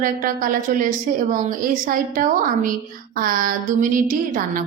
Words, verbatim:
একটা কালার চলে এসেছে এবং এই সাইডটাও আমি দু মিনিটই রান্না